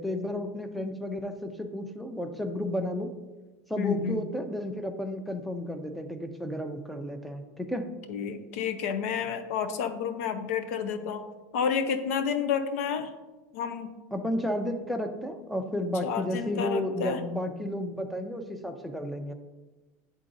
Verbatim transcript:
तो एक बार अपने फ्रेंड्स वगैरह सबसे पूछ लो, व्हाट्सएप ग्रुप बना लो, सब ओके होता है, देन फिर अपन कंफर्म कर देते हैं, टिकट्स वगैरह बुक कर लेते हैं। ठीक है ठीक ठीक है, मैं व्हाट्सएप ग्रुप में अपडेट कर देता हूँ। और ये कितना दिन रखना है हम? अपन चार दिन का रखते हैं और फिर बाकी जैसे वो बाकी लोग बताएंगे उस हिसाब से कर लेंगे।